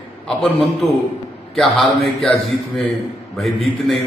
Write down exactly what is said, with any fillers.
आपण म्हणतो क्या हार में क्या जीत में भयभीत नहीं